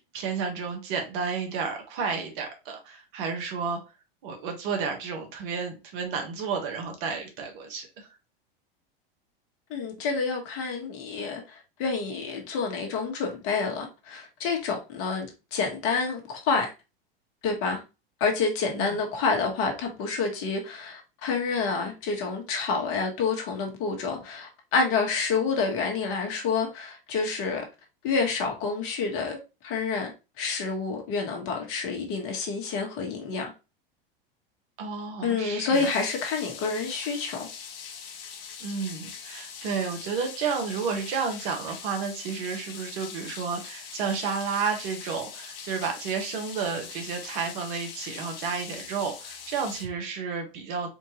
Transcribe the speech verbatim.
偏向这种简单一点儿、快一点儿的，还是说我我做点儿这种特别特别难做的，然后带带过去？嗯，这个要看你愿意做哪种准备了。这种呢，简单快，对吧？而且简单的快的话，它不涉及烹饪啊这种炒呀多重的步骤。按照食物的原理来说，就是越少工序的烹饪食物，越能保持一定的新鲜和营养。哦，嗯，所以是。还是看你个人需求。嗯，对，我觉得这样如果是这样讲的话，那其实是不是就比如说像沙拉这种，就是把这些生的这些菜放在一起，然后加一点肉，这样其实是比较